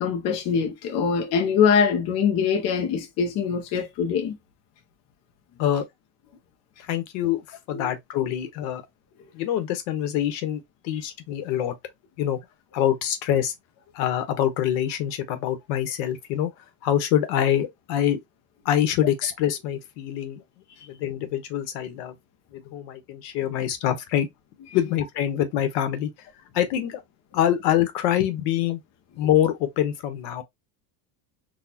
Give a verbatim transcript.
compassionate, or and you are doing great and expressing yourself today. Uh, Thank you for that, truly. Uh, you know, this conversation teached me a lot, you know, about stress, uh, about relationship, about myself, you know, how should I, I, I should express my feeling with the individuals I love, with whom I can share my stuff, right? With my friend, with my family. I think I'll, I'll try being more open from now.